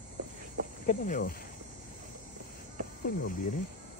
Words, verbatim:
Cadê meu? Foi meu beer, hein?